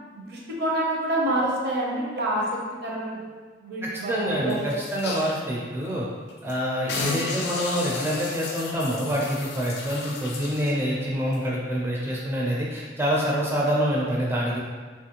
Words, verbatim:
దృష్టికోణాన్ని కూడా మారుస్తాయండి ఇట్లా ఆసక్తికరమైన వీటి ఖచ్చితంగా అండి. వీడియోస్? ఖచ్చితంగా మారుతాయి. ఇప్పుడు ఆహ్, ఏదైతే మనం రెగ్యులర్‌గా చేస్తూ ఉంటామో వాటికి ఫర్ ఎగ్జాంపుల్ పొద్దున్నే లేచి మొహం కడుక్కొని బ్రష్ చేసుకోవడం అనేది చాలా సర్వసాధారణమైన పని దానికి